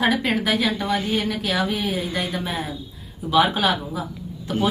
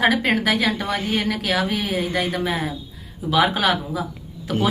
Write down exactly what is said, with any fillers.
ਸਾਡੇ ਪਿੰਡ ਦਾ ਏਜੰਟ ਵਾ ਜੀ, ਇਹਨੇ ਕਿਹਾ ਵੀ ਇਦਾਂ ਇਦਾਂ ਮੈਂ ਬਾਹਰ ਕਲਾ ਦੂੰਗਾ ਤੇ